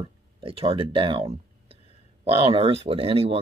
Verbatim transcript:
They charted down. Why on earth would anyone